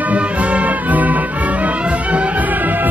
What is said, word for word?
(no speech)